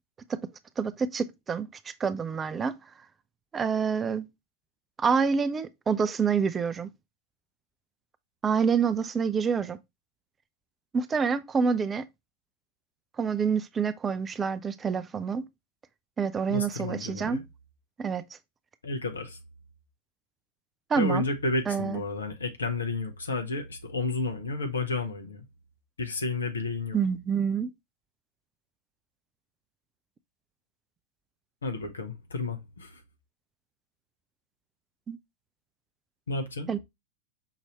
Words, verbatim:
Pıtı pıtı, pıtı pıtı çıktım küçük adımlarla. Eee, ailenin odasına yürüyorum. Ailenin odasına giriyorum. Muhtemelen komodine komodinin üstüne koymuşlardır telefonu. Evet, oraya nasıl Bastırmadın ulaşacağım? yani. Evet. İlk atarsın. Ve Tamam. oyuncak bebeksin Eee, bu arada. Hani eklemlerin yok. Sadece işte omzun oynuyor ve bacağın oynuyor. Dirseğin ve bileğin hı yok. hı. Hadi bakalım tırman. Ne yapacaksın?